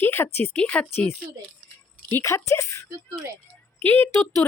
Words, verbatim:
কি খাচ্ছিস কি খাচ্ছিস কি খাচ্ছিস কি তুত্তুরে